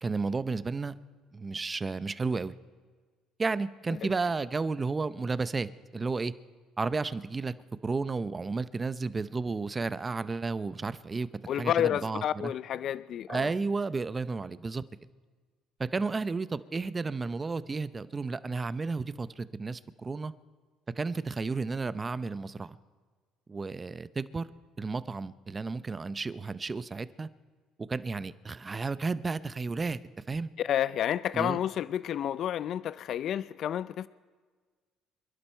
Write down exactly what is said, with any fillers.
كان الموضوع بالنسبة لنا مش مش حلو أوي. يعني كان في بقى جو اللي هو ملابسات، اللي هو إيه، عربية عشان تيجي لك في كورونا وعمّال تنزّل بيطلبوا سعر أعلى ومش عارفة إيه، وكانت حاجة كده والفيروس بضاعة بقى كاملة والحاجات دي، آه. أيوه ب الله ينور عليك، بالضبط كده. فكانوا أهلي يقولوا لي: "طَب اهدى لمّا الموضوع دوّة يهدى." قُلت لهم: "لأ، أنا هاعملها ودي فترة الناس في الكورونا." فكان في تخيُّلي إن أنا لمّا هاعمل المزرعة وتكبر، المطعم اللي أنا ممكن أنشئه هانشئه ساعتها، وكان يعني تخ كانت بقى تخيُّلات أنت فاهم؟ ياه! يعني أنت كمان الموضوع وصل بيك الموضوع إن أنت تخيّلت كمان أنت تف